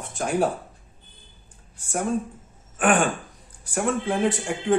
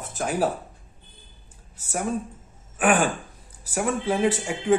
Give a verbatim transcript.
China. Seven, seven planets activate